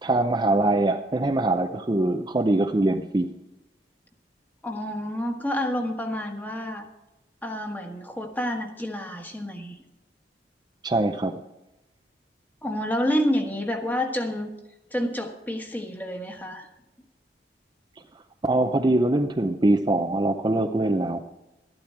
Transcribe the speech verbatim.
ทางมหาลัยอ่ะไม่ใช่มหาลัยก็คือข้อดีก็คือเรียนฟรีอ๋อก็อารมณ์ประมาณว่าเออเหมือนโควต้านักกีฬาใช่ไหมใช่ครับอ๋อแล้วเล่นอย่างนี้แบบว่าจนจนจบปีสี่เลยไหมคะเอาพอดีเราเล่นถึงปีสองแล้วเราก็เลิกเล่นแล้ว